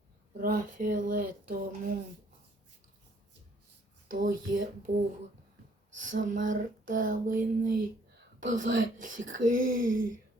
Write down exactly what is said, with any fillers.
Рафілетому. То є був смертельний плеский.